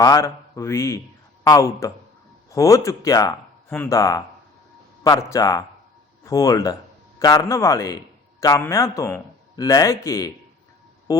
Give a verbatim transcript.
R ਵੀ out ਹੋ ਚੁੱਕਿਆ ਹੁੰਦਾ ਪਰਚਾ ਫੋਲਡ ਕਰਨ ਵਾਲੇ ਕਾਮਿਆਂ ਤੋਂ ਲੈ ਕੇ